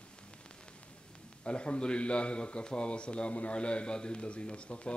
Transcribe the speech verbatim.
الحمد لله وكفى وسلام على عباده الذين اصطفى